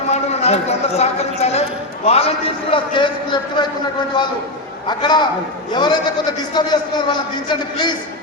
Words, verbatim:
సహకరించాలి. వాలంటీర్స్ కూడా stage left వైపు ఉన్నటువంటి వాళ్ళు అక్కడ ఎవరైతే కొంత డిస్టర్బ్ చేస్తున్నారో వాళ్ళని దించండి ప్లీజ్.